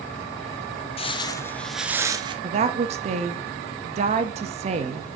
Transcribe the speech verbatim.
that which they died to save